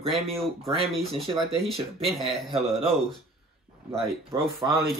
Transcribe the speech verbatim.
Grammy Grammys and shit like that. He should have been had hella of those. Like, bro finally